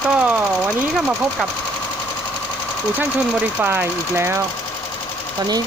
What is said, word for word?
ก็วันนี้ก็มาพบกับอู่ช่างชนโมดิฟายอีกแล้วตอนนี้